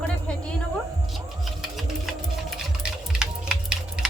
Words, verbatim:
করে ফেটিয়ে নেব।